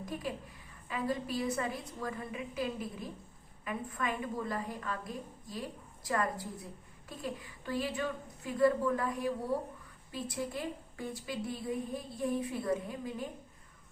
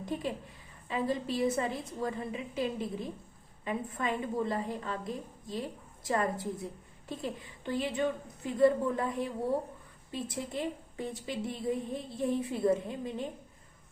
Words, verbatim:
ठीक है। Angle P S R is one hundred ten degree and find बोला है आगे ये चार चीजें, ठीक है। तो ये जो फिगर बोला है वो पीछे के पेज पे दी गई है, यही फिगर है, मैंने